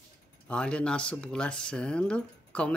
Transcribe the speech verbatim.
Olha o nosso bolo assando. Como